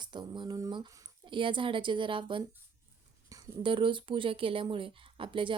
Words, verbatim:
असतं. म्हणून मग या झाडाची जर आपण दररोज पूजा केल्यामुळे आपल्या ज्या